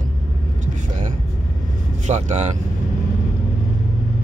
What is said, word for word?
to be fair. Flat down.